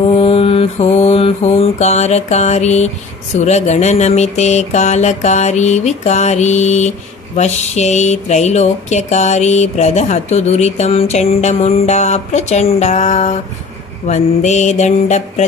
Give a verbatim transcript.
ओम हूं हूंकारकारी सुरगणनमिते कालकारी विकारी वश्यै त्रैलोक्यकारी प्रदहतु दुरितं चण्डमुण्डा प्रचण्डा वन्दे दण्ड